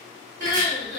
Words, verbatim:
(no speech)